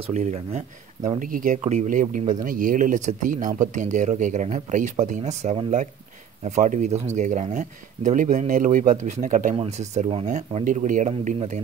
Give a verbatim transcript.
சொல்லியிருக்காங்க. இந்த வண்டிக்கு கேட்கக்கூடிய விலை அப்படின்னு பார்த்தீங்கன்னா ஏழு லட்சத்தி நாற்பத்தி அஞ்சாயிரரூவா கேட்குறாங்க. ப்ரைஸ் பார்த்தீங்கன்னா seven lakh forty five thousand கேட்குறாங்க. இந்த விலை பார்த்தீங்கன்னா நேரில் போய் பார்த்து பேசினா கட்டாயமாக அனுசரித்து தருவாங்க. வண்டி இருக்கக்கூடிய இடம் அப்படின்னு பார்த்தீங்கன்னா